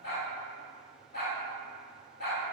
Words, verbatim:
(no speech)